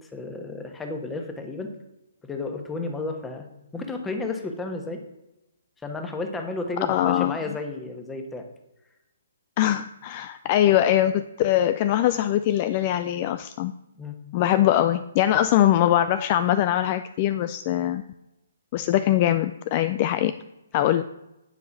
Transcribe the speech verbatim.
حلو بالقرفة تقريبا، كنت دقتوني مرة، فممكن تفكريني الريسبي بتعمل ازاي؟ عشان انا حاولت اعمله تقريبا ما طلعش معايا اه زي زي بتاعك. ايوه ايوه كنت كان واحده صاحبتي اللي قايله لي عليه اصلا. مم. بحبه قوي يعني، انا اصلا ما بعرفش عامه اعمل حاجات كتير، بس بس ده كان جامد. ايوه دي حقيقه. هقول